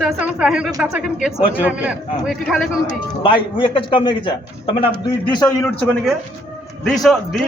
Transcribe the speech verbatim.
sama Fahim ke tacha kan kets okay okay we ke khale komti bhai we ekaj kam legi cha tamane ab two hundred unit se bane ke two hundred